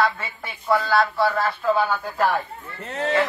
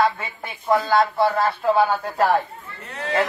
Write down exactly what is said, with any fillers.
ভিত্তিক কল্যাণকর রাষ্ট্র বানাতে চাই।